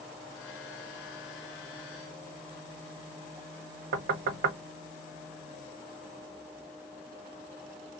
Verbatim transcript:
(no speech)